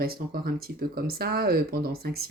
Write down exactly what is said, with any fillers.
reste encore un petit peu comme ça euh, pendant cinq six